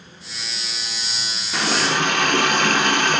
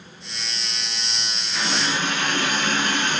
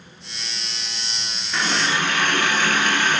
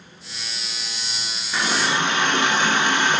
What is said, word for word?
(no speech)